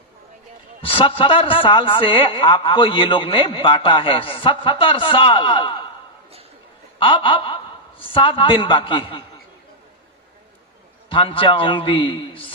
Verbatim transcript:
सत्तर साल से आपको ये लोग ने बांटा है, सत्तर साल। अब अब सात दिन बाकी है। थांचा ओंगदी